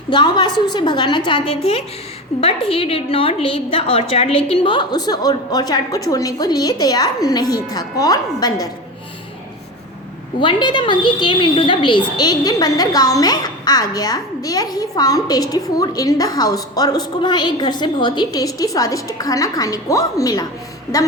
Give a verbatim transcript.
गाँववासी उसे भगाना चाहते थे, but he did not leave the orchard, लेकिन वो उस ऑर्चार्ड को छोड़ने को लिए तैयार नहीं था। कौन? बंदर। One day the monkey came into the village, एक दिन बंदर गांव में आ गया। There he found tasty food in the house, और उसको वहाँ एक घर से बहुत ही टेस्टी स्वादिष्ट खाना खाने को मिला। द